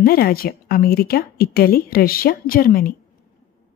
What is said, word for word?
എന്ന രാജ്യം. America, Italy, Russia, Germany.